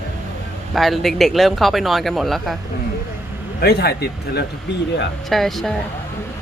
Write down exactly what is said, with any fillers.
ไปเด็กๆเริ่มเข้าไปนอนกันหมดแล้วค่ะเฮ้ยถ่ายติดเทเลทับบี้ด้วยอ่ะใช่ใช่